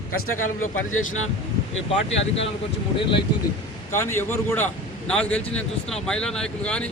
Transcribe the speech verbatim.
కష్టకాలంలో పనిచేసిన ఈ పార్టీ అధికారంలోకి వచ్చి మూడేళ్ళు అవుతుంది. కానీ ఎవరు కూడా నాకు తెలిసి నేను చూస్తున్న మహిళా నాయకులు కానీ